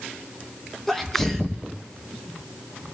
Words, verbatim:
(no speech)